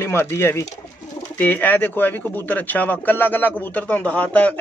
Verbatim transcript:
मादी है भी। ते ए देखो ए भी कबूतर अच्छा वा, कल्ला कल्ला कबूतर तुहानू दिखाता।